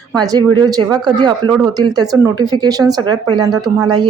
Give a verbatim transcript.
माझे व्हिडिओ जेव्हा कधी अपलोड होतील त्याचं नोटिफिकेशन सगळ्यात पहिल्यांदा तुम्हाला